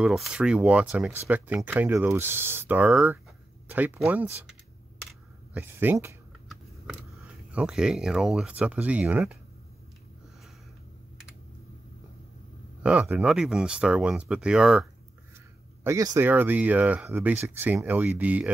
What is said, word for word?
little three watts. I'm expecting kind of those star type ones, I think. Okay, it all lifts up as a unit. Ah, they're not even the star ones, but they are, I guess they are the uh, the basic same L E D